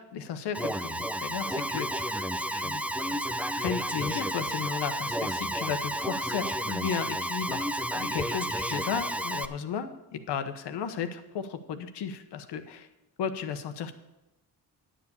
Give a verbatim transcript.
le sta servando. Pensi che fosse là, si tu vas te forcer bien quelque chose de chez ça, malheureusement, et paradoxalement, ça va être contre-productif parce que toi, tu vas sentir